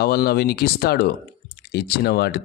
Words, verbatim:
కావాలన్నవి నీకు ఇస్తాడు. ఇచ్చిన వాటి